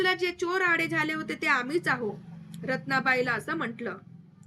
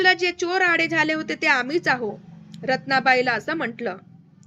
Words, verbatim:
जे चोर आडे झाले होते ते आम्हीच आहो, रत्नाबाईला असं म्हटलं.